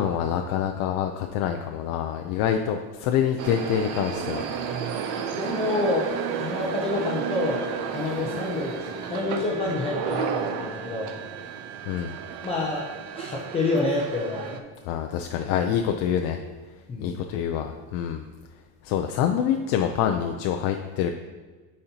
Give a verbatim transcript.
はなかなか勝てないかもな、意外とそれに限定に関しては。でも中島さんとアニメさんでアニメ一応ファンに入ってるんですけど、うん、まあ勝ってるよねって思う。ああ確かに、あいいこと言うね、いいこと言うわ。うん、そうだ、サンドウィッチもパンに一応入ってる